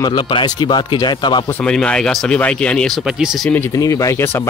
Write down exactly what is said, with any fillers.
मतलब प्राइस की बात की जाए तब आपको समझ में आएगा। सभी बाइक यानी एक सौ पच्चीस सीसी में जितनी भी बाइक है सब